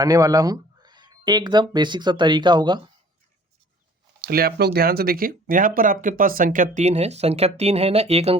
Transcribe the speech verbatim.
आने वाला हूँ। एकदम बेसिक सा तरीका होगा, चलिए आप लोग ध्यान से देखिए। यहाँ पर आपके पास संख्या तीन है, संख्या तीन है ना, एक अंक